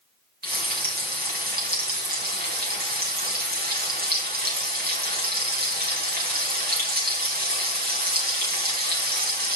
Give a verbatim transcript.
(no speech)